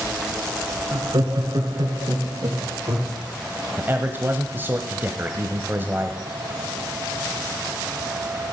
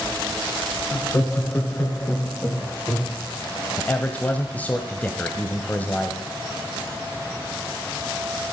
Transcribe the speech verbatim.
Everett wasn't the sort to dicker, even for his life.